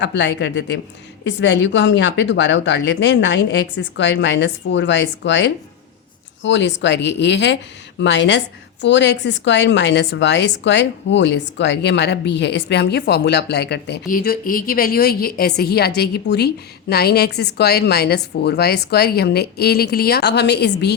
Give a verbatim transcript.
Apply कर देते हैं। इस वैल्यू को हम यहाँ पे दोबारा उतार लेते हैं। Nine x square minus four Y square whole square, ये ए है, minus four x square minus Y square whole square, ये हमारा बी है। इस पर हम ये फॉर्मूला अप्लाई करते हैं। ये जो ए की वैल्यू है ये ऐसे ही आ जाएगी पूरी, nine x square minus four Y square, ये हमने ए लिख लिया। अब हमें इस बी